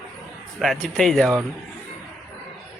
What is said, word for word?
રાજી થઈ જવાનું.